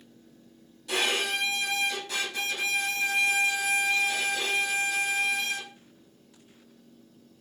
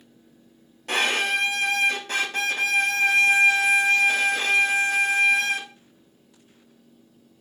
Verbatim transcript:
(no speech)